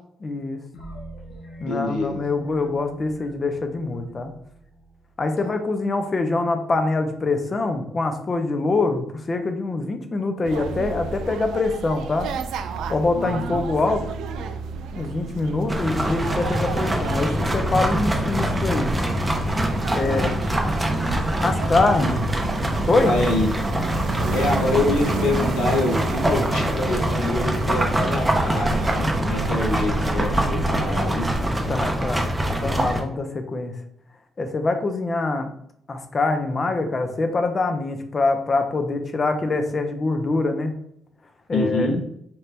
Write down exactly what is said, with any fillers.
Isso. Não, não, Beleza. eu, eu gosto desse aí de deixar de molho, tá? Aí você vai cozinhar o feijão na panela de pressão com as folhas de louro por cerca de uns vinte minutos aí, até, até pegar pressão, tá? Pode botar em fogo alto, uns vinte minutos e deixa até pegar pressão. Aí você separa isso aí. É, as carnes. Oi? Aí, é, agora eu ia te perguntar, eu... Tá, tá. Vamos lá, vamos dar sequência. É, você vai cozinhar as carnes magras, cara, separadamente, para poder tirar aquele excesso de gordura, né? É, uhum.